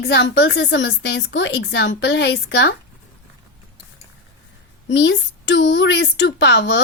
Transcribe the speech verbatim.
Example से समझते हैं इसको। एग्जाम्पल है इसका means to raise to power